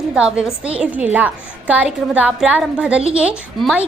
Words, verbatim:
ವ್ಯವಸ್ಥೆ ಇರಲಿಲ್ಲ. ಕಾರ್ಯಕ್ರಮದ ಪ್ರಾರಂಭದಲ್ಲಿಯೇ ಮೈಕ್